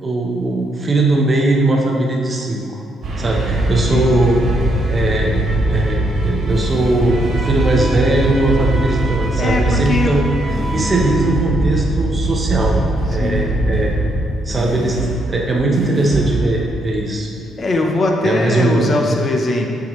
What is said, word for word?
O, o filho do meio de uma família de cinco, sabe? Eu sou, é, é, eu sou o filho mais velho de uma família de dois, sabe? É porque... Então, isso é desde o contexto social, é, é, sabe? Eles, é, é muito interessante ver, ver isso. É, eu vou até é usar o seu exemplo.